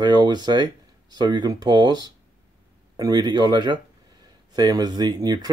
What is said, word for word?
I always say, so you can pause and read at your leisure. Same as the nutrition.